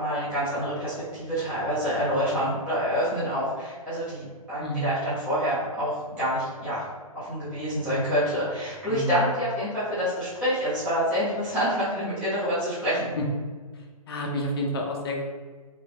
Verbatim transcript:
mal 'ne ganz andere Perspektive teilweise erläutern oder eröffnen auch. Also, die einem Mhm. vielleicht dann vorher auch gar nicht, ja, offen gewesen sein könnte. Du, ich Mhm. danke dir auf jeden Fall für das Gespräch. Also, es war sehr interessant, mal wieder mit dir darüber zu sprechen. Ja, hat mich auf jeden Fall auch sehr